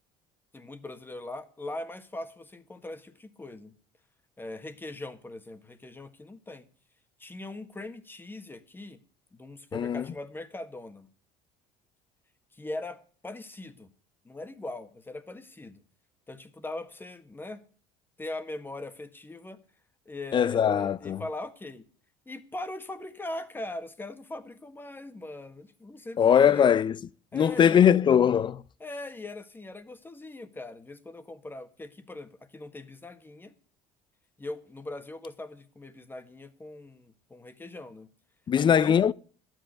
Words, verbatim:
Tem muito brasileiro lá. Lá é mais fácil você encontrar esse tipo de coisa. É, requeijão, por exemplo. Requeijão aqui não tem. Tinha um cream cheese aqui, de um supermercado Hum, chamado Mercadona, que era parecido. Não era igual, mas era parecido. Então, tipo, dava pra você, né, ter a memória afetiva é, e exato. falar, ok. E parou de fabricar, cara. Os caras não fabricam mais, mano. Tipo, não sei Olha pra porquê. isso. Não teve É, retorno. é, e era assim, era gostosinho, cara. De vez em quando eu comprava. Porque aqui, por exemplo, aqui não tem bisnaguinha. E eu, no Brasil, eu gostava de comer bisnaguinha com, com requeijão, né? Aqui Bisnaguinha, não.